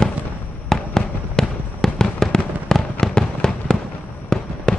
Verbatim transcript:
(no speech)